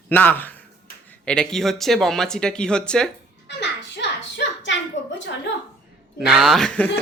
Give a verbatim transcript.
না এটা কি হচ্ছে বম্মাচিটা কি হচ্ছে? আসো আসো চান করবো চলো। না